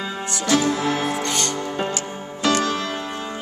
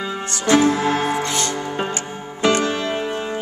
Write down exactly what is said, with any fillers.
So